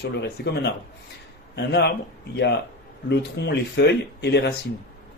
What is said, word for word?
sur le reste. C'est comme un arbre. Un arbre, il y a le tronc, les feuilles et les racines.